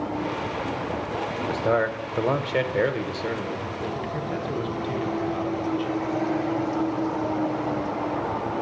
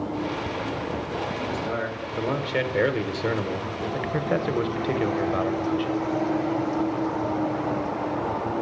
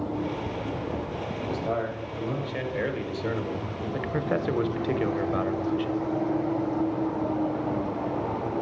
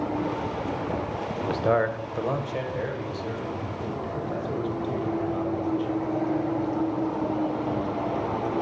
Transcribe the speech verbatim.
It was dark, the long shed barely discernible. The professor was particular about a watch.